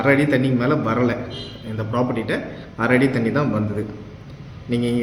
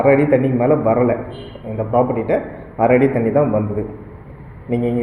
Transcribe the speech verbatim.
அரை அடி தண்ணிக்கு மேலே வரலை. இந்த ப்ராப்பர்ட்டிகிட்ட அரை அடி தண்ணி தான் வந்தது. நீங்கள்